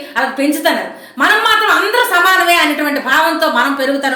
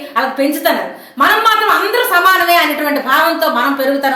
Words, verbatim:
అలా పెంచుతున్నారు. మనం మాత్రం అందరూ సమానమే అనేటువంటి భావంతో మనం పెరుగుతాం.